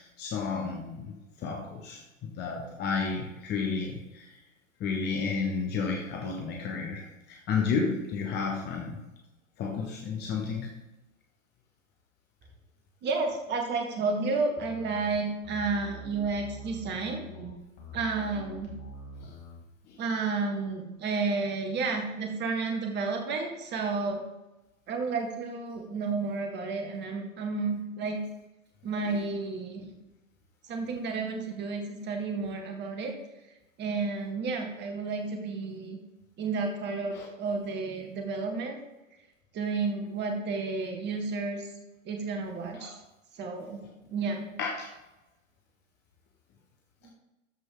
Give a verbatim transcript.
some focus that I really really enjoy about my career. And you, do you have an focus in something? Yes, as I told you, I like uh, U X design. Um, um, uh, yeah, the front end development. So I would like to know more about it, and I'm I'm like my something that I want to do is to study more about it. And yeah, I would like to be in that part of, of the development, doing what the users is gonna watch. So yeah.